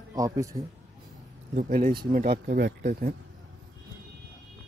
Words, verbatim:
Office है जो पहले इसी में डॉक्टर बैठते थे।